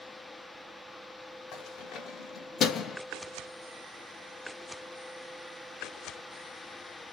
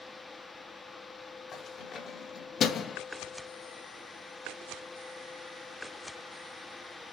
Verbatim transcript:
(no speech)